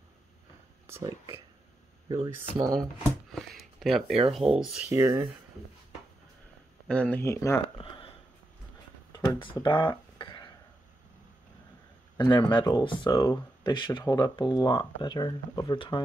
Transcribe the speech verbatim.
It's like really small. They have air holes here. And then the heat mat towards the back. And they're metal, so they should hold up a lot better over time.